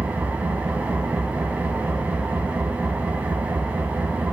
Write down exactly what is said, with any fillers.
(no speech)